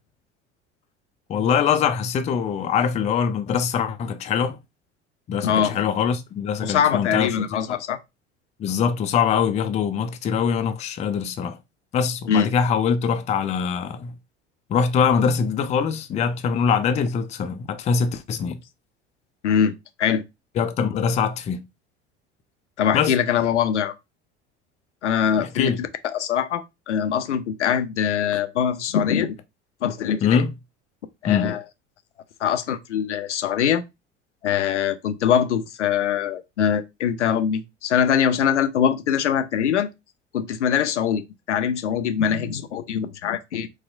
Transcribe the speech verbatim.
والله الازهر حسيته، عارف اللي هو المدرسه الصراحه ما كانتش حلوه. المدرسه ما كانتش اه، حلوه خالص، المدرسه كانت في وصعبة منطقه تقريبا مش الازهر، لطيفه. صح؟ بالظبط، وصعبه قوي، بياخدوا مواد كتير قوي وانا مش قادر الصراحه. بس وبعد امم. كده حولت، رحت على رحت بقى مدرسه جديده خالص، دي قعدت فيها من اولى اعدادي لثالثه ثانوي، قعدت فيها ست سنين. امم، حلو. دي اكتر مدرسه قعدت فيها. طب احكي بس لك انا بقى برضه يعني. انا في احكي لي. الابتدائي الصراحه، آه، انا اصلا كنت قاعد آه، بره في السعوديه فتره الابتدائي. امم. امم. آه، فاصلا في السعوديه آه، كنت برضه في آه، امتى يا ربي، سنه تانية وسنه ثالثه برضه كده شبهك تقريبا. كنت في مدارس سعودي، تعليم سعودي بمناهج سعودي ومش عارف ايه.